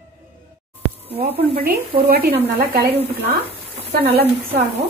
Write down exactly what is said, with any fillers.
Open பண்ணி ஒரு வாட்டி நம்ம நல்லா கிளறி விட்டுக்கலாம். அப்பதான் நல்லா மிக்ஸ் ஆகும்.